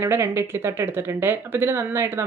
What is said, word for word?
ഇവിടെ രണ്ട് ഇഡ്ഡലി തട്ട് എടുത്തിട്ടുണ്ട്. അപ്പോൾ ഇതിൽ നന്നായിട്ട്